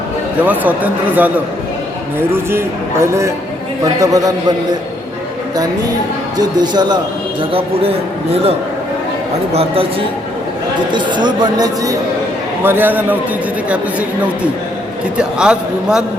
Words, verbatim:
जेव्हा स्वातंत्र्य झालं, नेहरूजी पहिले पंतप्रधान बनले. त्यांनी जे देशाला जगापुढे नेलं आणि भारताची जिथे सूळ बनण्याची मर्यादा नव्हती, जिथे कॅपॅसिटी नव्हती, तिथे आज विमान